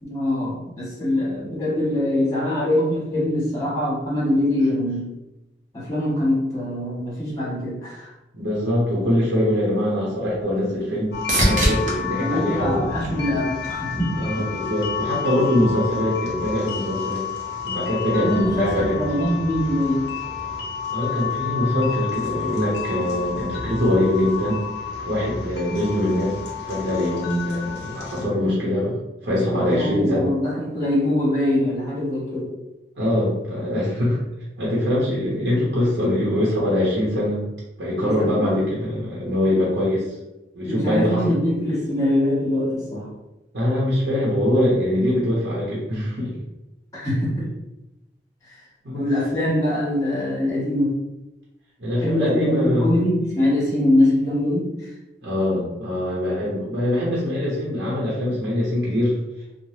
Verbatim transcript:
اه بس ال- بجد اللي زعلان عليهم هند الصراحة ومحمد هنيدي، يعني أفلامهم كانت آه، مفيش بعد كده. بالظبط، وكل شويه يقول يا جماعه انا هصالحكم وانزل فيلم وهنبتسم في النهايه عليه على أيوة، آخر اللعبة. اه بالظبط. وحتى برضو المسلسلات يعني باجي على المسلسلات، يبقى حاجات تانية في بتتفرج مسلسل في عليها. رمضان جديد ليه؟ اه كان في مسلسل كده بيقول لك، آه، كان فكرته غريبة جدا. واحد آه، بيزور الناس فجأة يلاقيهم آه، حصل له مشكلة بقى فيصعب عليه عشرين سنة. اه دخل في غيبوبة باين ولا حاجة زي كده. اه ف... ما تفهمش ايه القصة دي، ويصعب على عشرين سنة مش فيقرر بقى عارف بعد كده ان هو يبقى كويس، ويشوف مش بقى اللي عارف مين اللي حصل. بيكتب السيناريوهات دلوقتي الصراحة. انا مش فاهم وهو يعني ليه بتوافق على كده. بس والأفلام بقى ال- القديمة، تحب الافلام الأفلام القديمة. الكوميدي إسماعيل ياسين والناس الجامدة دي؟ اه اه بحب بحب اسماعيل ياسين، عمل افلام اسماعيل ياسين كتير.